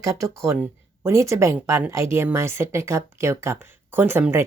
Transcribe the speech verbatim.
ครับทุกคนวันนี้จะแบ่งปันไอเดีย mindset นะครับเกี่ยวกับคนสำเร็จ